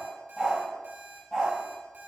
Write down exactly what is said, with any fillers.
(no speech)